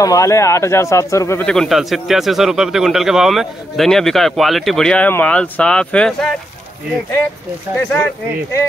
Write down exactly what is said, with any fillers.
माल है आठ हजार सात सौ रुपए प्रति कुंटल, सत्तासी सौ रुपए प्रति कुंटल के भाव में धनिया बिका है। क्वालिटी बढ़िया है, माल साफ है।